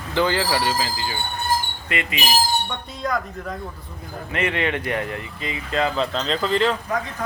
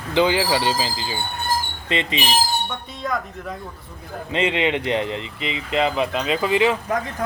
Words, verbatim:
ਦੋ ਹਜ਼ਾਰ ਛੱਡ ਦਿਓ ਪੈਂਤੀ ਚੋਂ ਤੇਤੀ ਬੱਤੀ ਹਜ਼ਾਰ ਦੀ ਦੇ ਦਾਂਗੇ ਉੱਠ ਸੁਣੀਆਂ। ਨਹੀਂ ਰੇਟ ਜਾਇਜ਼ ਆ ਜੀ, ਕੀ ਕਿਆ ਬਾਤਾਂ ਵੇਖੋ ਵੀਰਿਓ। ਬਾਕੀ